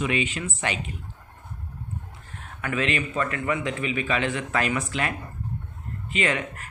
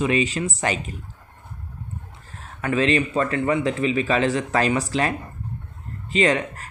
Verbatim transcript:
menstruation cycle. And very important one, that will be called as a thymus gland. Here